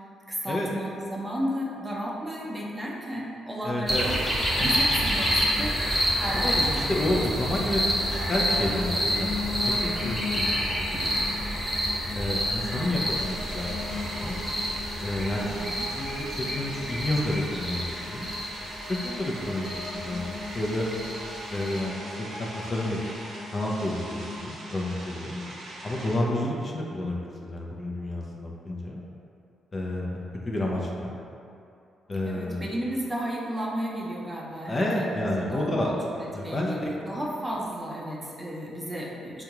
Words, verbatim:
Evet. Kısaltma zamanı daraltmayı beklerken Evet, olanları evet. bize sunmasını tercih Tamam, işte ediyorum. o zaman yönetim her şeyden aslında çok büyük bir, eee, insanın yapması lazım aslında. Eee, yani bu teknoloji iyi yönde de kullanılabilir, kötü yönde de kullanılabilir. Yani ya da, eee, işte sen tasarım yapıyorsun, sanat da üretiyorsun, örnek veriyorum. Ama dolandırıcılık için de kullanabilirsin yani bugünün dünyasına bakınca, eee, kötü bir amaçla. Evet, Eee beynimizi daha iyi kullanmaya geliyor galiba, Evet, yani, yani o daha da, kontrol eee, etmeye bence geliyor. tek Daha fazla evet, eee, bize, eee, ş